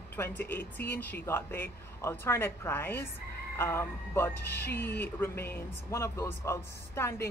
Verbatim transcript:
twenty eighteen, she got the alternate prize, um, but she remains one of those outstanding